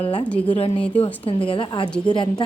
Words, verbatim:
వల్ల జిగురు అనేది వస్తుంది కదా, ఆ జిగురు అంతా